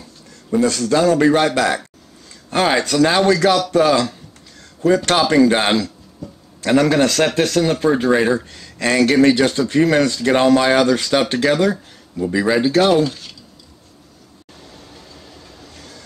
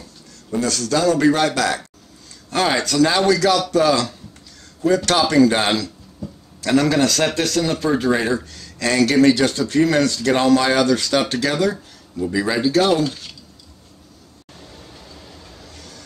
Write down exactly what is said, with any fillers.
When this is done, I'll be right back. Alright, so now we got the whipped topping done. And I'm going to set this in the refrigerator and give me just a few minutes to get all my other stuff together. We'll be ready to go.